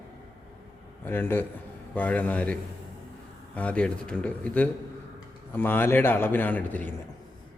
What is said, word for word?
രണ്ട് വാഴനാര് ആദ്യം എടുത്തിട്ടുണ്ട്. ഇത് മാലയുടെ അളവിനാണ് എടുത്തിരിക്കുന്നത്.